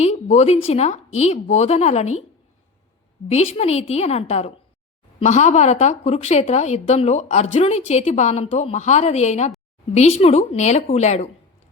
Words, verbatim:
బోధించిన ఈ బోధనలని భీష్మనీతి అని అంటారు. మహాభారత కురుక్షేత్ర యుద్ధంలో అర్జునుని చేతి బాణంతో మహారథి అయిన భీష్ముడు నేలకూలాడు.